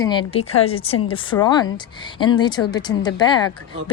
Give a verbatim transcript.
it because it's in the front and little bit in the back.